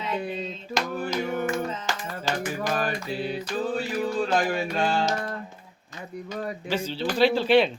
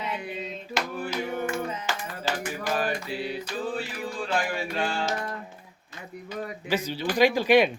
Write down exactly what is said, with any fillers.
birthday to you. Happy birthday to you, Raghavendra. Happy birthday. Bes, utara itu kayang.